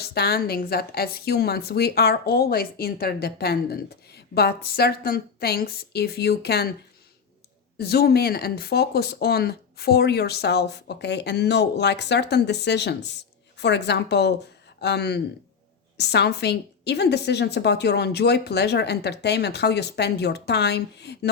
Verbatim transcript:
understanding that as humans, we are always interdependent. But certain things, if you can zoom in and focus on for yourself, okay, and know like certain decisions, for example, um, something, even decisions about your own joy, pleasure, entertainment, how you spend your time,